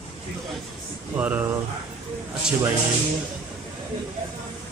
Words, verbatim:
और अच्छे भाई हैं।